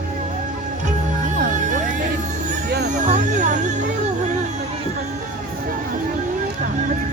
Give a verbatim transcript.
아니 안 그리고 그냥